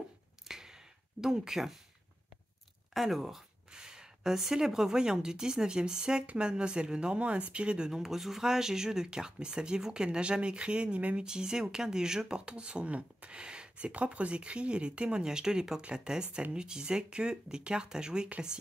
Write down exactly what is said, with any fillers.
Donc, alors, euh, célèbre voyante du dix-neuvième siècle, Mademoiselle Lenormand a inspiré de nombreux ouvrages et jeux de cartes. Mais saviez-vous qu'elle n'a jamais créé ni même utilisé aucun des jeux portant son nom? Ses propres écrits et les témoignages de l'époque l'attestent, elle n'utilisait que des cartes à jouer classiques.